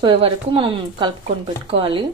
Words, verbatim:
పోయే వరకు మనం కలుపుకొని పెట్టుకోవాలి.